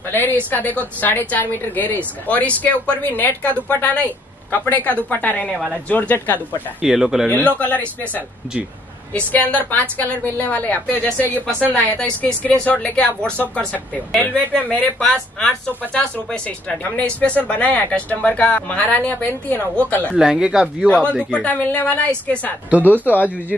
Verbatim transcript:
Player इसका देखो साढ़े चार मीटर घेर है इसका, और इसके ऊपर भी नेट का दुपट्टा नहीं, कपड़े का दुपट्टा रहने वाला, जॉर्जेट का दुपट्टा, yellow colour yellow colour special जी। इसके अंदर पांच कलर मिलने वाले आपको। जैसे ये पसंद आया था, इसके स्क्रीनशॉट लेके आप व्हाट्सअप कर सकते हो। वेलवेट में मेरे पास आठ सौ पचास रूपए से स्टार्ट। हमने स्पेशल बनाया है, कस्टमर का महारानियां पहनती है ना वो कलर। लहंगे का व्यू आप देखिए, दुपट्टा मिलने वाला है इसके साथ। तो दोस्तों आज विजिट